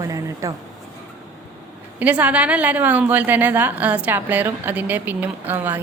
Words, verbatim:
മോനാണ് കേട്ടോ. പിന്നെ സാധാരണ എല്ലാവരും വാങ്ങുമ്പോൾ തന്നെ ഇതാ സ്റ്റാപ്ലെയറും അതിൻ്റെ പിന്നും വാങ്ങി.